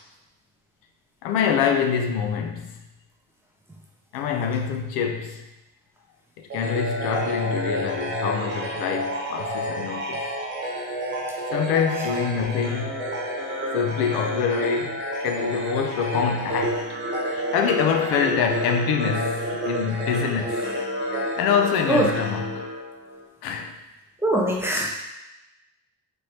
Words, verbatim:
Am I alive in these moments? Am I having some chips? It can be startling to realize how much of life passes unnoticed. Sometimes doing nothing, simply observing, can be the most profound act. Have you ever felt that emptiness in business and also in your Oh, stomach? totally.